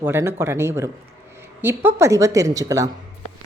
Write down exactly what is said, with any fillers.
உடனுக்குடனே வரும். இப்போ பதிவை தெரிஞ்சுக்கலாம்.